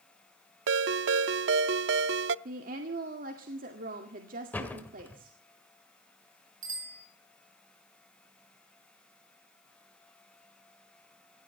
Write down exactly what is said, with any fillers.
The annual elections at Rome had just taken place.